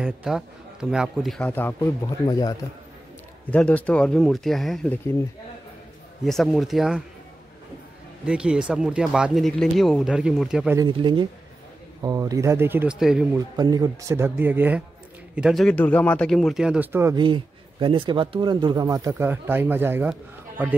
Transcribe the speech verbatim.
था तो मैं आपको दिखाता, आपको भी बहुत मज़ा आता। इधर दोस्तों और भी मूर्तियाँ हैं, लेकिन ये सब मूर्तियाँ देखिए, ये सब मूर्तियाँ बाद में निकलेंगी, वो उधर की मूर्तियाँ पहले निकलेंगी। और इधर देखिए दोस्तों, ये भी पन्नी को से ढक दिया गया है। इधर जो कि दुर्गा माता की मूर्तियाँ दोस्तों, अभी गणेश के बाद तुरंत दुर्गा माता का टाइम आ जाएगा। और